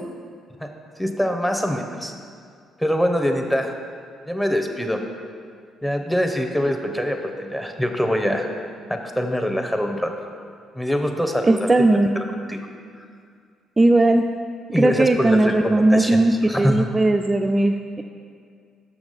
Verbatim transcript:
Sí está más o menos. Pero bueno, Dianita, ya me despido. Ya, ya decidí que voy a escuchar y aparte ya, yo creo voy a acostarme a relajar un rato. Me dio gusto Está saludarte y platicar bien. contigo. Igual, Y creo gracias que por con las las recomendaciones recomendaciones. que te di puedes dormir